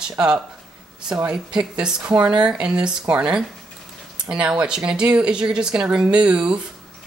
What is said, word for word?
up. So I picked this corner and this corner. And now what you're going to do is you're just going to remove